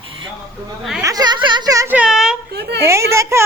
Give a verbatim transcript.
আসো আসো আসো আসো, এই দেখো